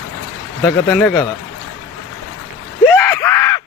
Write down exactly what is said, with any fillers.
ഇതൊക്കെ തന്നെ കഥ.